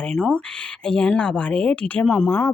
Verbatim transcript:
တယ်နော်အရန်လာပါတယ်ဒီထဲမှာမှ